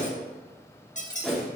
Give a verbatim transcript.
(no speech)